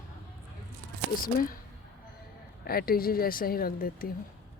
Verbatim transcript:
इसमें एटीजी जैसे ही रख देती हूँ।